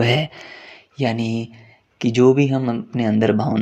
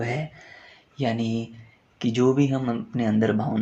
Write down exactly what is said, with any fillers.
है, यानी कि जो भी हम अपने अंदर भावना